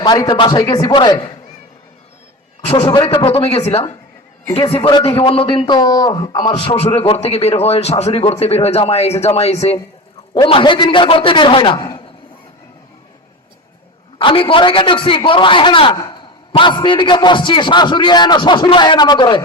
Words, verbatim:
বাড়িতে বাসায় গেছি, পরে শ্বশুরবাড়িতে প্রথমে গেছিলাম, গেছি পরে দেখি অন্যদিন তো আমার শ্বশুরের ঘর থেকে বের হয়, শাশুড়ি ঘর থেকে বের হয়, জামাই এসে জামাই এসে ও মা হে দিনকার ঘর থেকে বের হয় না। আমি ঘরে গিয়ে ঢুকছি, ঘর আয় না, পাঁচ মিনিট বসছি, শাশুড়ি আয় না, শ্বশুর আয় না আমার ঘরে।